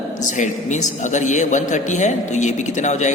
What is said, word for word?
z means अगर ये one thirty है तो ये भी कितना हो जाएगा